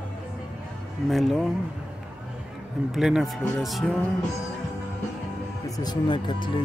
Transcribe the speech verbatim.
Melón en plena floración. Esta es una catleya.